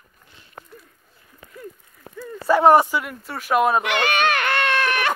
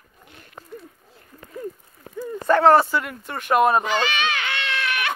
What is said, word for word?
Sag mal was zu den Zuschauern da draußen.